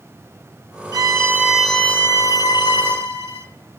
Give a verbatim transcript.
(no speech)